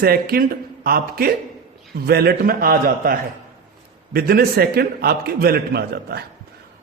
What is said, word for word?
Second आपके wallet में आ जाता है, विद इन ए सेकंड आपके वैलेट में आ जाता है।